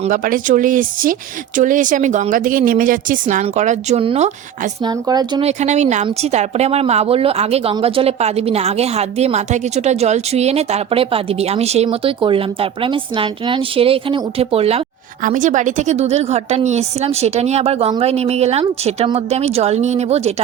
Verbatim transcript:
গঙ্গা পাড়ে চলে এসেছি। চলে এসে আমি গঙ্গা দিকে নেমে যাচ্ছি স্নান করার জন্য। আর স্নান করার জন্য এখানে আমি নামছি। তারপরে আমার মা বলল আগে গঙ্গার জলে পা দিবি না, আগে হাত দিয়ে মাথায় কিছুটা জল ছুঁয়ে নে তারপরে পা দিবি। আমি সেই মতোই করলাম। তারপরে আমি স্নান টান সেরে এখানে উঠে পড়লাম। আমি যে বাড়ি থেকে দুধের ঘরটা নিয়ে এসেছিলাম সেটা নিয়ে আবার গঙ্গায় নেমে গেলাম। সেটার মধ্যে আমি জল নিয়ে নেব, যেটা